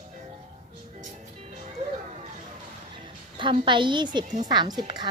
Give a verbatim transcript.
ทำไป ยี่สิบถึงสามสิบ ครั้ง